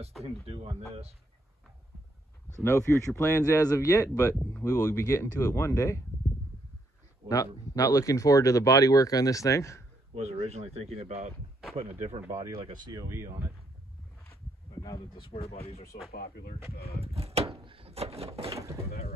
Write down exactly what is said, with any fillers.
Best thing to do on this. So no future plans as of yet, but we will be getting to it one day. Was not not looking forward to the body work on this thing. Was originally thinking about putting a different body like a C O E on it, but now that the square bodies are so popular, uh,